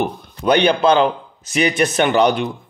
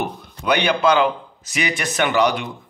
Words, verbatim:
why Apparao, సిహెచ్ఎస్ఎన్ Raju,